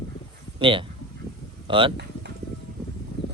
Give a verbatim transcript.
Nih, on.